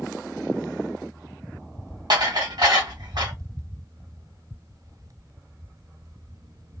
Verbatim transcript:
(no speech)